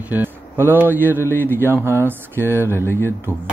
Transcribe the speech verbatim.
که حالا یه رله دیگه هم هست که رله دوم